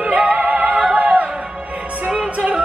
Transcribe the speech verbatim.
never seem to